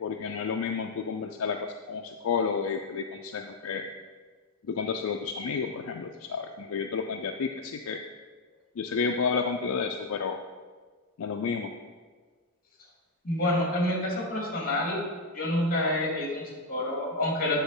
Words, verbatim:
porque no es lo mismo tú conversar la cosa con un psicólogo y pedir consejos que tú contárselo a tus amigos, por ejemplo, tú sabes, como que yo te lo conté a ti, que sí, que yo sé que yo puedo hablar contigo de eso, pero no es lo mismo. Bueno, en mi caso personal, yo nunca he ido a un psicólogo, aunque lo